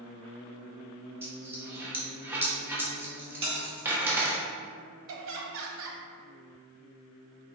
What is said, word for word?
(no speech)